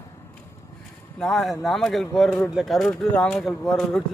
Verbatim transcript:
நான் நாமக்கல் போகிற ரூட்டில் கரூர் டு நாமக்கல் போகிற ரூட்டில்